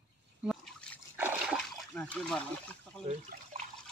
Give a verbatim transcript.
Nah, coba langsung